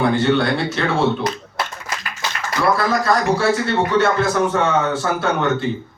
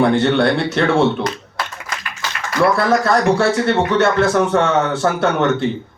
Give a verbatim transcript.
जिल्हा आहे, मी थेट बोलतो. लोकांना काय भुकायचे ते भुकू दे आपल्या संस्थांवरती.